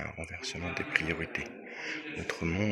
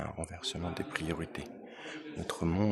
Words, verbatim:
un renversement des priorités. Notre monde